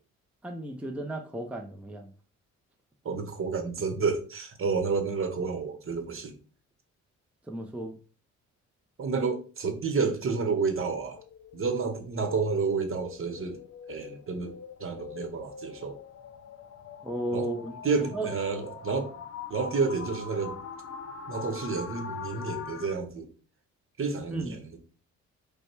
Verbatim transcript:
啊，你觉得那口感怎么样？我的口感真的，哦，那个那个口感我觉得不行。怎么说？哦，那个首第一个就是那个味道啊，你知道纳纳豆那个味道实在是，哎，真的让人没有办法接受。然后哦，第二点，呃，呃，然后然后第二点就是那个纳豆吃起来是黏黏的这样子，非常的嗯，黏。